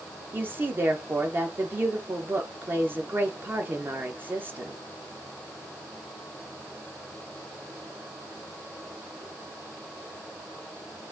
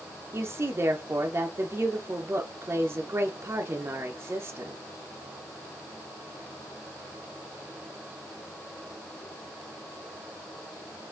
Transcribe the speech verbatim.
You see, therefore, that the beautiful book plays a great part in our existence.